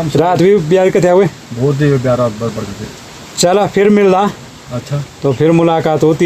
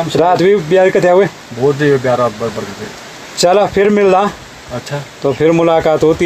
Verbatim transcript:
रात भी प्यार कथे हुए बहुत ही प्यारा बरकत। चलो फिर मिलना। अच्छा तो फिर मुलाकात होती।